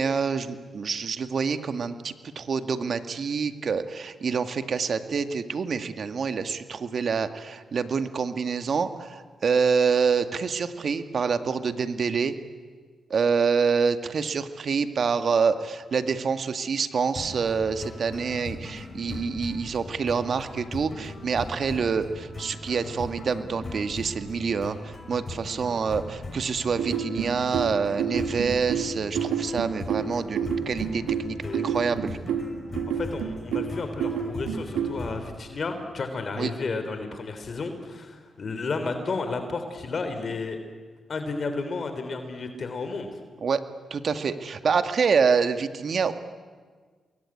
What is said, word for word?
Euh, je, je le voyais comme un petit peu trop dogmatique, euh, il en fait qu'à sa tête et tout, mais finalement il a su trouver la, la bonne combinaison. Euh, très surpris par l'apport de Dembélé, euh, très surpris par euh, la défense aussi, je pense, euh, cette année ils, ils, ils ont pris leur marque et tout, mais après le, ce qui est formidable dans le P S G c'est le milieu, hein. Moi de toute façon, euh, que ce soit Vitinha, euh, Neves, euh, je trouve ça mais vraiment d'une qualité technique incroyable. En fait on, on a vu un peu leur progression, surtout à Vitinha, tu vois quand il est arrivé oui. dans les premières saisons. Là maintenant, l'apport qu'il a, il est indéniablement un des meilleurs milieux de terrain au monde. Ouais, tout à fait. Bah après, euh, Vitinha,